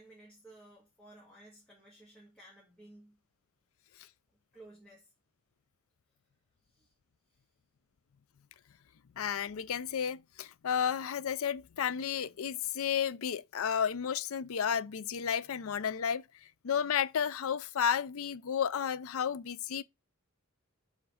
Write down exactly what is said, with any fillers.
minutes uh, for honest conversation can bring closeness. And we can say, uh, as I said, family is a be, uh, emotional be our busy life and modern life. No matter how far we go or how busy